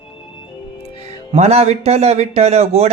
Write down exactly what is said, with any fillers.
म्हणा विठ्ठल विठ्ठल गोड